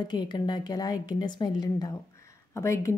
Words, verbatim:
Cake ഉണ്ടാക്കിയാൽ ആ എഗ്ഗിൻ്റെ സ്മെല്ലുണ്ടാവും. അപ്പോൾ എഗ്ഗിൻ്റെ